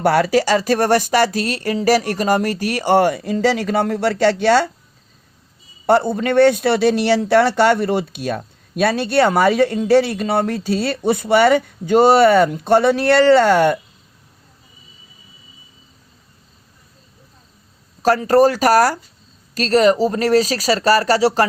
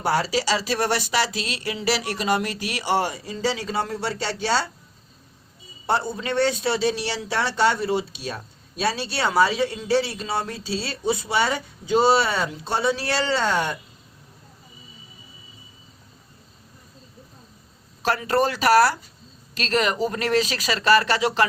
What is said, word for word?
भारतीय अर्थव्यवस्था थी, इंडियन इकोनॉमी थी, और इंडियन इकोनॉमी पर क्या किया, और उपनिवेश तथा नियंत्रण का विरोध किया। यानी कि हमारी जो इंडियन इकोनॉमी थी उस पर जो कॉलोनियल कंट्रोल था कि उपनिवेशिक सरकार का जो